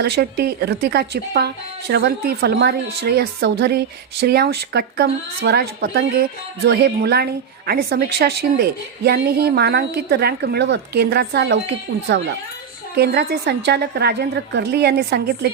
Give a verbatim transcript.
तलशेट्टी, ऋतिका चिप्पा, श्रवंती फलमारी, श्रेयस चौधरी, श्रेयांश कटकम, स्वराज पतंगे, जोहेब मुलाणी आणि समीक्षा शिंदे यांनीही मानांकित रँक मिळवत केंद्राचा लौकिक उंचावला. केंद्राचे संचालक राजेंद्र कर्ली यांनी सांगितले